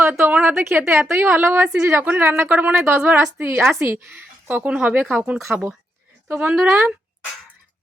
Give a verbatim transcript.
তোমার হাতে খেতে এতই ভালোবাসি যে যখন রান্না করে মনে হয় দশবার আসতি আসি কখন হবে কখন খাবো। তো বন্ধুরা